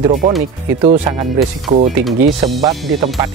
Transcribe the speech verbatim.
Hidroponik itu sangat berisiko tinggi sebab di tempat